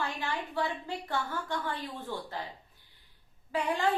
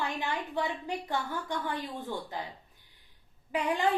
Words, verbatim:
Finite verb में कहां कहां यूज होता है। पहला